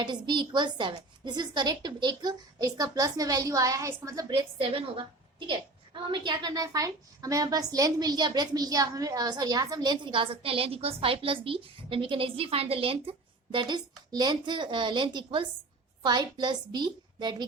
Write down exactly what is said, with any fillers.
That is B equal seven. This is correct. एक इसका plus में वैल्यू आया है, इसका मतलब ब्रेथ सेवन होगा। ठीक है, अब हमें क्या करना है फाइंड, हमें हमारे पास लेंथ मिल गया, ब्रेथ मिल गया, हमें सॉरी यहाँ से हम लेंथ निकाल सकते हैं। Length equals five plus B, then we can easily find the length, that is length length equals five plus B, that we